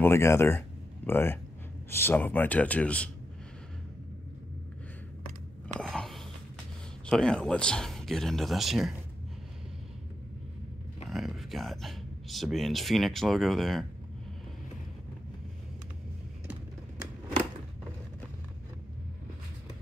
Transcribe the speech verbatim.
able to gather by some of my tattoos. Uh, so yeah, let's get into this here. All right, we've got Sabine's Phoenix logo there.